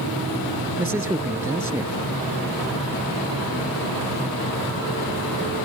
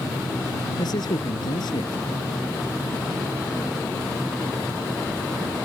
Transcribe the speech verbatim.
Das ist hochinteressant.